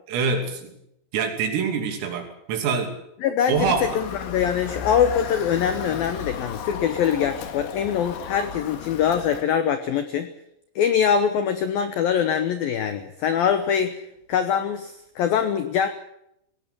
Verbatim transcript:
Evet. Ya dediğim gibi işte bak. Mesela Ve o bence bir hafta takım bence yani şu Avrupa tabii önemli önemli de kanka. Türkiye'de şöyle bir gerçek var. Emin olun herkesin için Galatasaray Fenerbahçe maçı en iyi Avrupa maçından kadar önemlidir yani. Sen Avrupa'yı kazanmış kazanmayacak